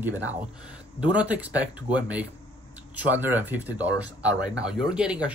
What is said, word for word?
given out. Do not expect to go and make two hundred fifty dollars right now. You're getting a